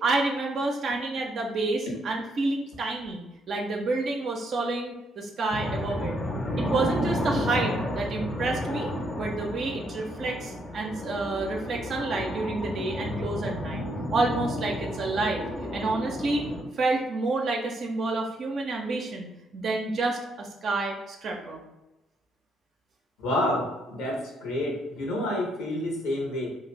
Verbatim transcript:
I remember standing at the base and feeling tiny, like the building was swallowing the sky above it. It wasn't just the height that impressed me, but the way it reflects and uh, reflects sunlight during the day and glows at night, almost like it's alive. And honestly, felt more like a symbol of human ambition than just a skyscraper. Wow, that's great. You know, I feel the same way.